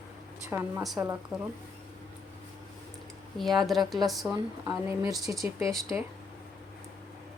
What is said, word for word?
छान मसाला करून. ही अद्रक लसूण आणि मिरचीची पेस्ट आहे.